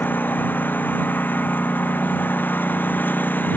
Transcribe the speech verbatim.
(no speech)